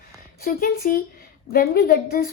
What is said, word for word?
So you can see when we get this